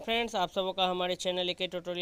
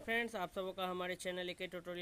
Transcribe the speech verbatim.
friends, आप सबों का हमारे चैनल के ट्यूटोरियल